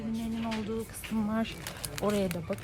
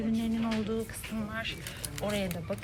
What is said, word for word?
ürünlerin olduğu kısım var. Oraya da bakın.